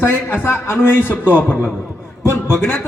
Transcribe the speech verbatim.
असा अन्वयी शब्द वापरला जातो. पण बघण्याचा